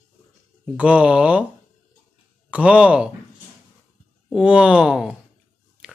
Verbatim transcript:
গ ঘ ঙ